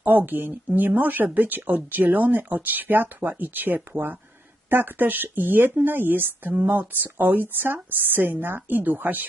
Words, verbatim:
ogień nie może być oddzielony od światła i ciepła, tak też jedna jest moc Ojca, Syna i Ducha Świętego.